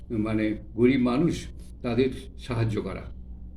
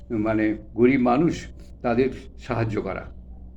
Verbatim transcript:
মানে গরিব মানুষ তাদের সাহায্য করা।